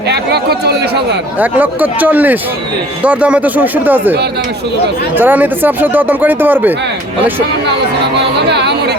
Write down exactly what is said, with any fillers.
এক লক্ষ চল্লিশ হাজার এক লক্ষ চল্লিশ দরদামে তো সুযোগ সুবিধা আছে, যারা নিতে চায় আপনার দরদাম করে নিতে পারবে। অনেক